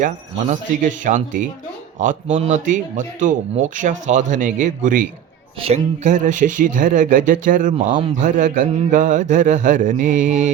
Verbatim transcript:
ಮನಸ್ಸಿಗೆ ಶಾಂತಿ, ಆತ್ಮೋನ್ನತಿ ಮತ್ತು ಮೋಕ್ಷ ಸಾಧನೆಗೆ ಗುರಿ. ಶಂಕರ ಶಶಿಧರ ಗಜ ಚರ್ಮಾಂಬರ ಗಂಗಾಧರ ಹರನೇ